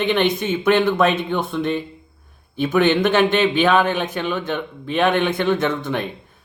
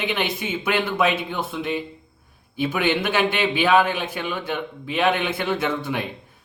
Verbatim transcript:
Issue ఇప్పుడు ఎందుకు బయటికి వస్తుంది? ఇప్పుడు ఎందుకంటే బీహార్ ఎలక్షన్లు జరు బీహార్ ఎలక్షన్లు జరుగుతున్నాయి.